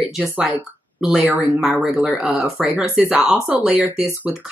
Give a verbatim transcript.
just like layering my regular uh, fragrances. I also layered this with